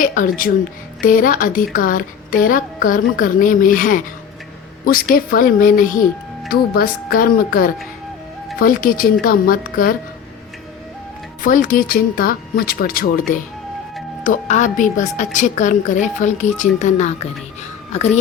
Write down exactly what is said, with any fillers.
अर्जुन, तेरा अधिकार तेरा कर्म करने में है, उसके फल में नहीं। तू बस कर्म कर, फल की चिंता मत कर, फल की चिंता मुझ पर छोड़ दे। तो आप भी बस अच्छे कर्म करें, फल की चिंता ना करें। अगर ये